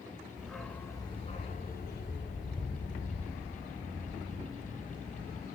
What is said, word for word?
(no speech)